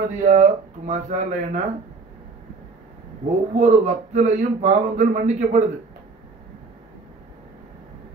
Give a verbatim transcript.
மசாலா ஒவ்வொரு வக்திலையும் பாவங்கள் மன்னிக்கப்படுது.